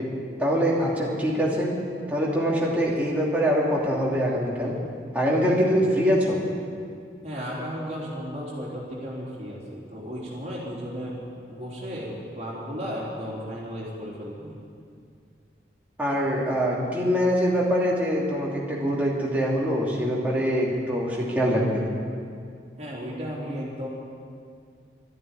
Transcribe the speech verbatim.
তাহলে আচ্ছা ঠিক আছে, তাহলে তোমার সাথে এই ব্যাপারে আরো কথা হবে আগামীকাল। আগামীকাল কি তুমি ফ্রি আছো? হ্যাঁ, আগামীকাল সন্ধ্যা ছয়টার দিকে আমি ফ্রি আছি, তো ওই সময় দুজনে বসে প্ল্যানগুলা একদম ফাইনালাইজ করে ফেলবো নি। আর টিম ম্যানেজের ব্যাপারে যে তোমাকে একটা গুরু দায়িত্ব দেওয়া হলো, সে ব্যাপারে একটু অবশ্যই খেয়াল রাখবে। হ্যাঁ, ওইটা আমি একদম